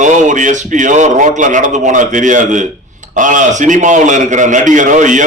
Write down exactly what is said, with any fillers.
ஒரு எஸ்பியோ ரோட்ல நடந்து போனா தெரியாது. ஆனா சினிமாவில் இருக்கிற நடிகரோ